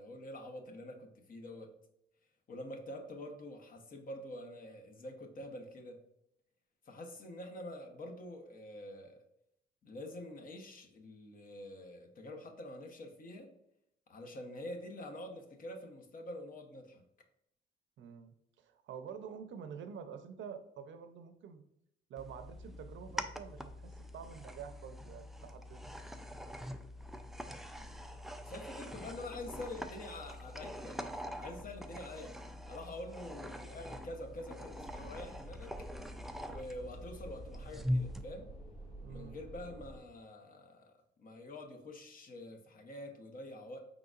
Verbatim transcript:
اقول ايه العبط اللي انا كنت فيه دوت. ولما ارتبت برضو حسيت برضو انا ازاي كنت اهبل كده. فحاسس ان احنا ما- برضو آه، لازم نعيش ال- التجارب حتى لو هنفشل فيها، علشان هي دي اللي هنقعد نفتكرها في المستقبل ونقعد نضحك. مم. هو برضه ممكن من غير ما اصل انت طبيعي برضه ممكن لو ما عدتش بتجربة فاشلة مش هتحس بطعم النجاح برضه يعني لحد ما. بس هي فكرة كمان ان انا عايز اسهل الدنيا ع- عليا، يعني عايز اسهل الدنيا عليا، اروح اقول له اعمل كذا وكذا وكذا وريح دماغك و- وهتوصل وهتبقى حاجة جديدة، فاهم؟ من غير مم. بقى ما ما يقعد يخش في حاجات ويضيع وقت.